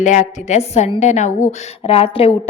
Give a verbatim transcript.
ಆಗ್ತಿದೆ. ಸಂಡೇ ನಾವು ರಾತ್ರಿ ಊಟ